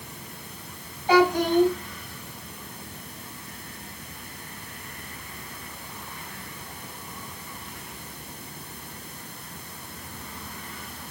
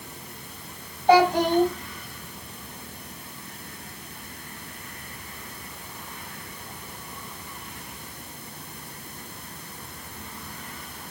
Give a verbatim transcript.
Daddy.